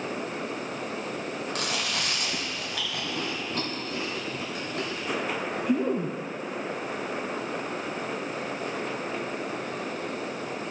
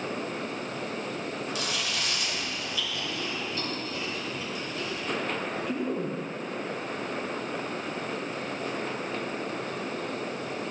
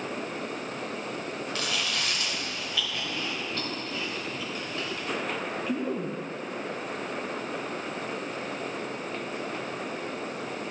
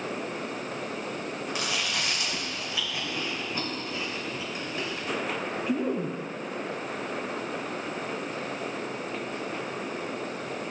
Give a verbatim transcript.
(no speech)